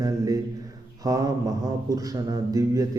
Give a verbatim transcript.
ನಲ್ಲಿ ಆ ಮಹಾಪುರುಷನ ದಿವ್ಯತೆ